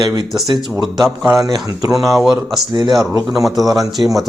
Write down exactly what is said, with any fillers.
द्यावी, तसेच वृद्धापकाळाने अंथरुणावर असलेल्या रुग्ण मतदारांचे मत